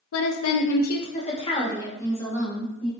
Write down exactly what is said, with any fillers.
Let us then impute the fatality of things alone.